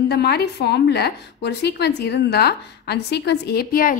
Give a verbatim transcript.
இந்த மாதிரி ஃபார்மில் ஒரு சீக்வன்ஸ் இருந்தால் அந்த சீக்வன்ஸ் ஏபியா